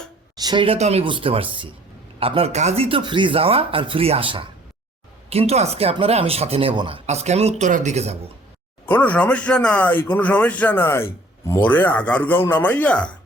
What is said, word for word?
সেইটা তো আমি বুঝতে পারছি, আপনার কাজই তো ফ্রি যাওয়া আর ফ্রি আসা। কিন্তু আজকে আপনারা আমি সাথে নেব না, আজকে আমি উত্তরার দিকে যাব। কোনো সমস্যা নাই, কোনো সমস্যা নাই। মোরে আগারগাঁও নামাইয়া